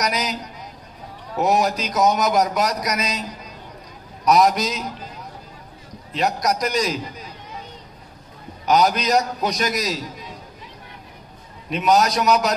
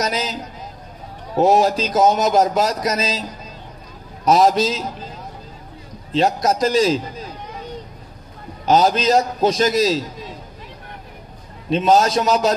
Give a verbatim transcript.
कने ओ वती कौम बर्बाद कने आबी यक कतले आबी यक कुशगी निमाशुमा